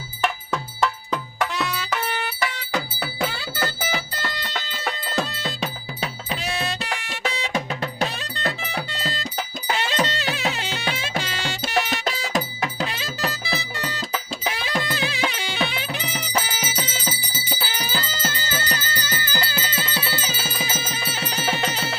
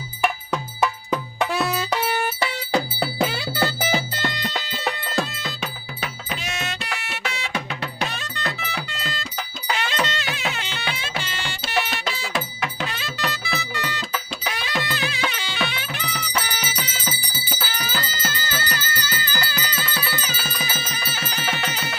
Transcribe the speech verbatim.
(no speech)